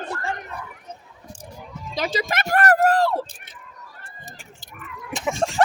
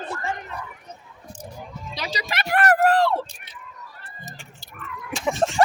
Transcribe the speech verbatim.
Doctor Pepper!